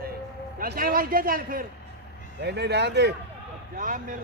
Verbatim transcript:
ਚੱਲ ਚੱਲ ਵਰ ਗਿਆ ਚੱਲ ਫਿਰ ਨਹੀਂ ਨਹੀਂ ਰਹਿਣ ਦੇ ਜਾਨ ਮਿਲ